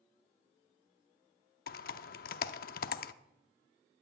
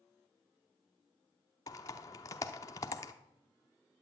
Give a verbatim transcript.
(no speech)